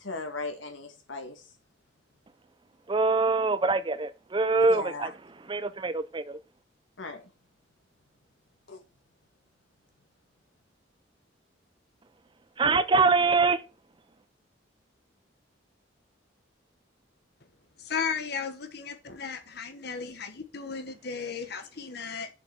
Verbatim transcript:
to write any spice. Boo, but I get it. Boo, yeah. I, tomato, tomato, tomato. All right. Hi, Kelly. Sorry, I was looking at the map. Hi, Nelly. How you doing today? How's Peanut?